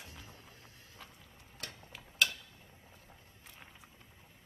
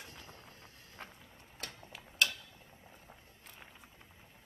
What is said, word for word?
(no speech)